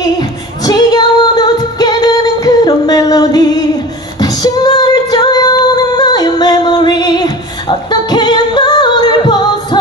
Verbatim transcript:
지겨워도 듣게 되는 그런 멜로디 다시 너를 쪼여오는 너의 메모리 어떻게